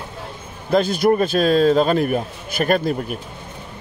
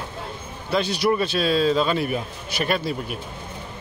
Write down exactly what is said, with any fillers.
دا شي جوړ چې دغه نه بیا شکایت نه پکې